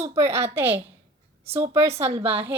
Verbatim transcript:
super ate. Super salbahe.